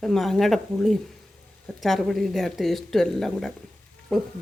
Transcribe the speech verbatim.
മാങ്ങയുടെ പുളിയും അച്ചാർ പൊടിയുടെ ആ ടേസ്റ്റും എല്ലാം കൂടെ